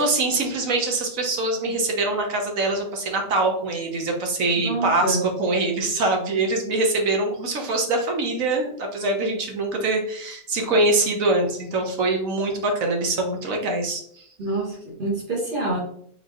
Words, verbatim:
assim, simplesmente essas pessoas me receberam na casa delas, eu passei Natal com eles, eu passei Nossa. Páscoa com eles, sabe? Eles me receberam como se eu fosse da família, apesar da gente nunca ter se conhecido antes. Então foi muito bacana, eles são muito legais. Nossa, muito especial.